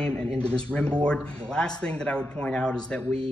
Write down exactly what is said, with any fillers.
and into this rim board. The last thing that I would point out is that we